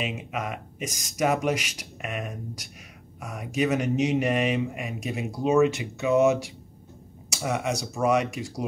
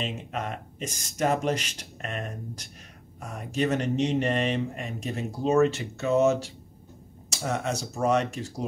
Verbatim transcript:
uh, established and uh, given a new name and giving glory to God uh, as a bride gives glory